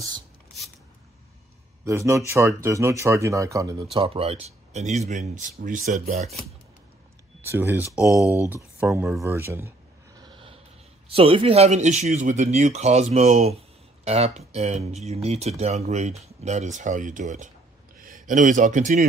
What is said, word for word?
There's no charge. There's no charging icon in the top right, and he's been reset back to his old firmware version. So if you're having issues with the new Cosmo app and you need to downgrade, that is how you do it. Anyways, I'll continue